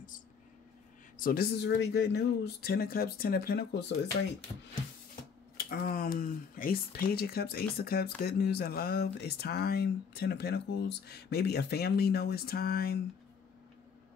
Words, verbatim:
So this is really good news. Ten of Cups, Ten of Pentacles. So it's like um Ace, Page of Cups, Ace of Cups, good news and love. It's time. Ten of Pentacles. Maybe a family know it's time.